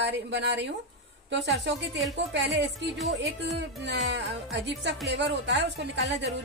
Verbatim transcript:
बना रही हूँ। तो सरसों के तेल को पहले इसकी जो एक अजीब सा फ्लेवर होता है उसको निकालना जरूरी